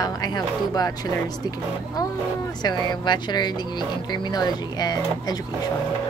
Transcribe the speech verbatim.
Um, I have two bachelor's degree. Oh, so I have bachelor degree in criminology and education.